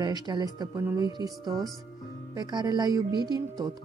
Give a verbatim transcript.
ale stăpânului Hristos, pe care l-a iubit din tot